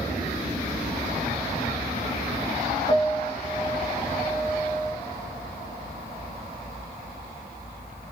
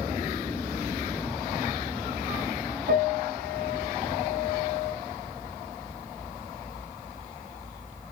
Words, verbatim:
(no speech)